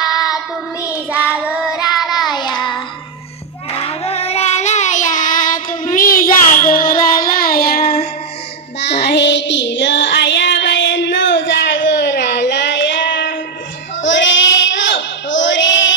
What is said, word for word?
तुम्ही जागराला या, जागराला या, तुम्ही जागराला या, बाहेरील आया बायांनो जागराला या.